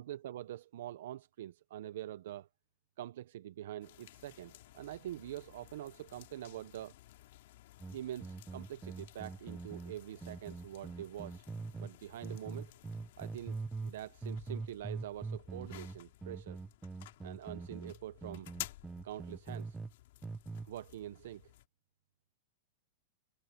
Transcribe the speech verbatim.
complains about the small on screens, unaware of the complexity behind each second. And I think viewers often also complain about the immense complexity packed into every seconds what they watch. But behind the moment, I think that sim- simply lies hours of coordination, pressure, and unseen effort from countless hands working in sync.